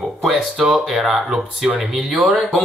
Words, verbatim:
Questo era l'opzione migliore.